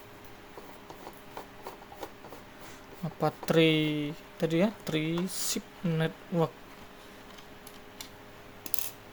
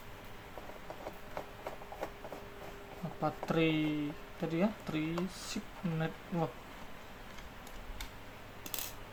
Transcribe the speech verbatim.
apa tree tadi ya, tree ship network.